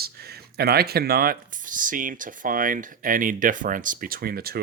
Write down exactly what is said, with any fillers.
And I cannot seem to find any difference between the two